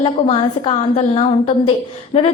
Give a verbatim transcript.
లకు మానసిక ఆందోళన ఉంటుంది.